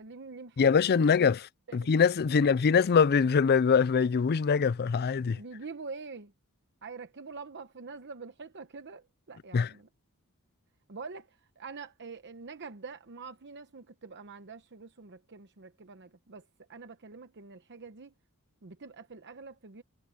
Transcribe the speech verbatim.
ليه ليه يا باشا محددين كده؟ النجف، في ناس في, في ناس ما, بي ما, ما ما يجيبوش نجف عادي. بيجيبوا ايه؟ هيركبوا لمبه في نازله بالحيطه كده؟ لا يا عم لا. بقول لك انا إيه، النجف ده ما في ناس ممكن تبقى ما عندهاش فلوس ومركبه مش مركبه نجف، بس انا بكلمك ان الحاجه دي بتبقى في الاغلب في بيوت